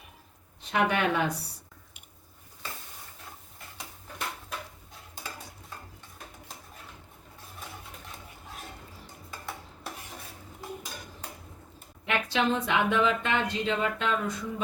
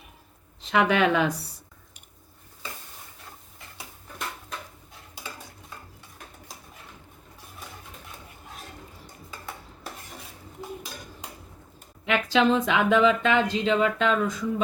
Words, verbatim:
সাদা এলাচ, এক চামচ আদা বাটা, জিরা বাটা, রসুন